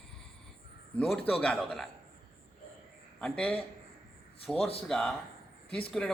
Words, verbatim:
నోటితో గాలి వదలాలి. అంటే ఫోర్స్గా తీసుకునే